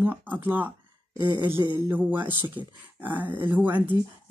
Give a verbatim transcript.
أضلاع اللي هو الشكل اللي هو عندي